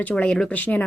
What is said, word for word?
ಚೋಳ ಎರಡು ಪ್ರಶ್ನೆಯನ್ನು